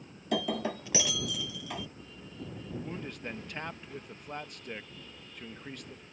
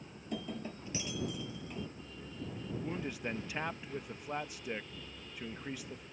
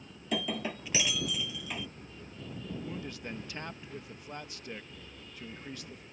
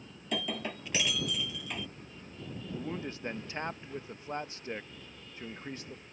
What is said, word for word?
The wound is then tapped with the flat stick to increase the